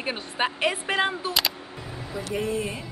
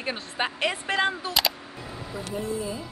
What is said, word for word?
que nos está esperando. Pues llegué.